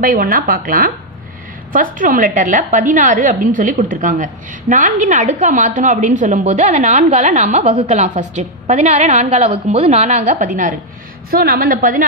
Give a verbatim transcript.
By ஒன்னா பார்க்கலாம். First Rome லெட்டர்ல பதினாறு அப்படின்னு சொல்லி கொடுத்துருக்காங்க. நான்கின் அடுக்கா மாற்றணும் அப்படின்னு சொல்லும்போது அந்த நான்கால நாம வகுக்கலாம். ஃபர்ஸ்ட் பதினாறு நான்கால வகுக்கும் போது நானாங்க பதினாறு. ஸோ நம்ம இந்த பதினாறு